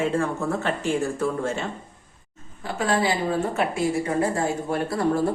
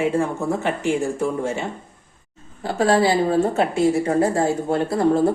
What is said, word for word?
Side നമുക്കൊന്ന് cut ചെയ്തെടുത്തുകൊണ്ട് വരാം. അപ്പോൾ ഇതാ ഞാനിവിടെ ഒന്ന് കട്ട് ചെയ്തിട്ടുണ്ട്. ഇതാ ഇതുപോലൊക്കെ നമ്മളൊന്ന്